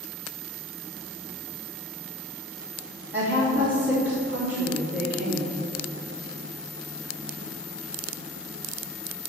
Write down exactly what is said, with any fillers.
At half past six punctually they came.